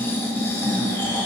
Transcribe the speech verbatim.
(no speech)